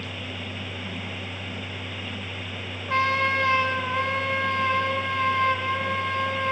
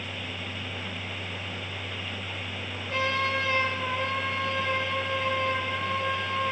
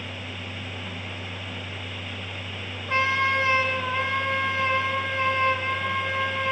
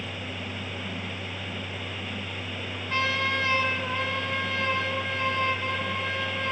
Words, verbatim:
(no speech)